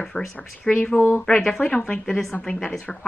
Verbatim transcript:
for a cybersecurity role, but I definitely don't think that is something that is required